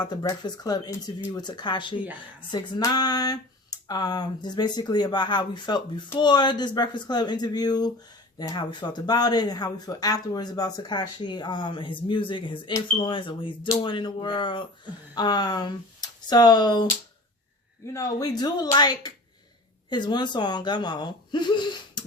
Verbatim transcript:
The Breakfast Club interview with Tekashi yeah. six nine. Um, this is basically about how we felt before this Breakfast Club interview, then how we felt about it, and how we feel afterwards about Tekashi, um, and his music, and his influence, and what he's doing in the world. Yeah. Um, so, you know, we do like his one song, Gummo.